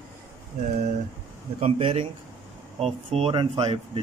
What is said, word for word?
uh, the comparing of four and five digits.